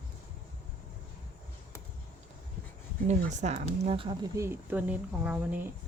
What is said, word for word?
หนึ่งสามนะคะพี่ๆตัวเน้นของเราวันนี้